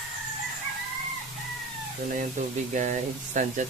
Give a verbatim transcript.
Ito na yung tubig guys. Sunset